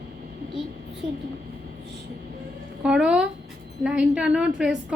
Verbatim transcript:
করো, লাইন টানো, ট্রেস